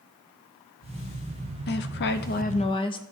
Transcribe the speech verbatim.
I have cried till I have no eyes.